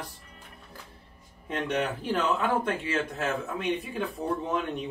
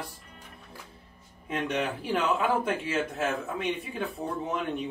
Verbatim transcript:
And, uh, you know, I don't think you have to have, I mean, if you can afford one and you